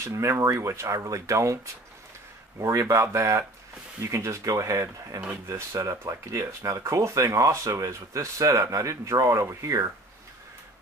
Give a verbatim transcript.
memory, which I really don't worry about that. You can just go ahead and leave this set up like it is. Now the cool thing also is with this setup, now I didn't draw it over here,